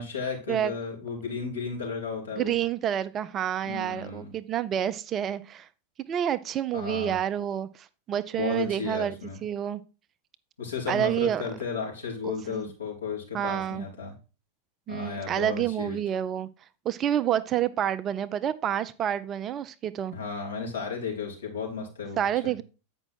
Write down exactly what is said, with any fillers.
Shake shake, ग वो green green colour का होता है वो। ग्रीन कलर का, हाँ यार वो हुँ। कितना बेस्ट है। कितनी अच्छी मूवी है हाँ, यार वो। बचपन बहुत में अच्छी है देखा यार करती उसमें। थी वो। उससे सब अलग ही नफ़रत करते हैं, राक्षस उस, बोलते हैं उसको, कोई उसके पास नहीं हाँ। आता। हाँ हम्म, यार, अलग बहुत ही अच्छी। मूवी है वो। उसके भी बहुत सारे पार्ट बने, पता है पांच पार्ट बने हैं उसके तो। हाँ, मैंने सारे देखे उसके, बहुत मस्त है वो सारे पिक्चर। देख